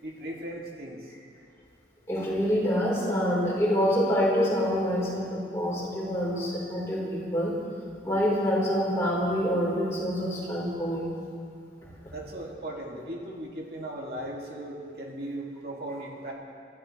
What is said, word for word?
It reframes things. It really does, and it also tried to surround myself with positive and supportive people. My friends and family are a big source of strength for me. That's so important. The people we keep in our lives uh, can be profound impact.